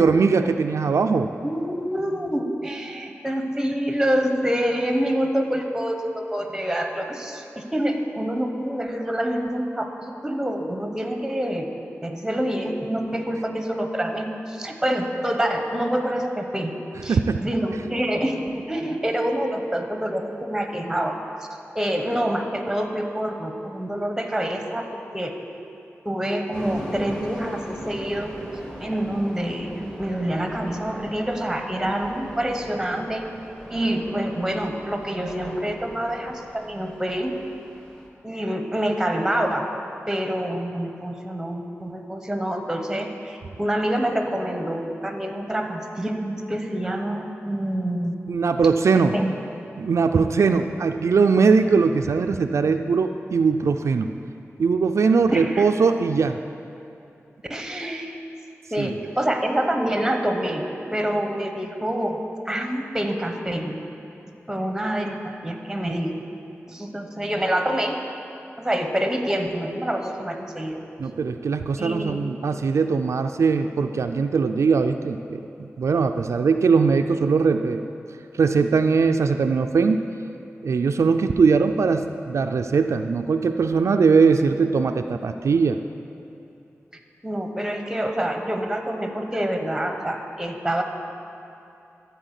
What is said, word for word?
hormigas que tenías abajo. No, sí, lo sé, es mi gusto culposo, no puedo negarlo. Es que me- uno no puede ver solamente un capítulo, uno tiene que hacerlo bien, no qué culpa que eso lo trame. Bueno, total, no fue por eso que fui, sino que era uno de los tantos dolores que me aquejaba. Eh, no, más que todo fue por, por un dolor de cabeza, porque tuve como tres días así seguidos en donde me dolía la cabeza horrible, o sea, era algo impresionante. Y pues bueno, lo que yo siempre he tomado es acetaminofén y me calmaba, pero no me funcionó, no me funcionó. Entonces, una amiga me recomendó también otra pastilla que se llama Naproxeno. mm, Naproxeno. Aquí los médicos lo que saben recetar es puro ibuprofeno. Ibuprofeno, reposo y ya. Sí, Sí. o sea, esa también la tomé, pero me dijo, ah, pencafé. Fue una de las pastillas que me dijo. Entonces yo me la tomé. O sea, yo esperé mi tiempo, no me la voy a tomar enseguida. No, pero es que las cosas no son Y así de tomarse porque alguien te los diga, ¿viste? Eh, Bueno, a pesar de que los médicos solo re- recetan es acetaminofén, ellos son los que estudiaron para dar recetas. No cualquier persona debe decirte, tómate esta pastilla. no, pero es que, o sea, yo me la tomé porque de verdad, o sea, estaba